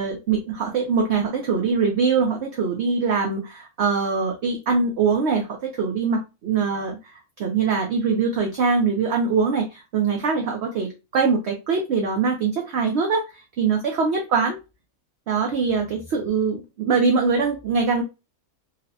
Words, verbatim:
mình họ sẽ một ngày họ sẽ thử đi review, họ sẽ thử đi làm, ờ, đi ăn uống này, họ sẽ thử đi mặc, ờ, kiểu như là, đi review thời trang, review ăn uống này, rồi ngày khác thì họ có thể quay một cái clip gì đó mang tính chất hài hước á, thì nó sẽ không nhất quán. Đó, thì, ờ, cái sự bởi vì mọi người đang ngày càng